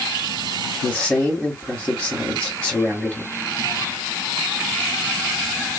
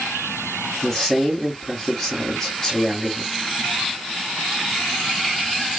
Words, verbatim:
The same impressive silence surrounded him.